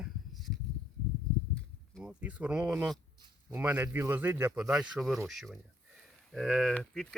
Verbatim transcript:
От, і сформовано у мене дві лози для подальшого вирощування. Під